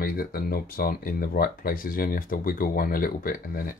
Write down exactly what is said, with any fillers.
that the knobs aren't in the right places. You only have to wiggle one a little bit and then it